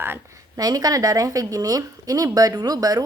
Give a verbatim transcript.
Nah, ini kan darahnya kayak gini. Ini ba dulu baru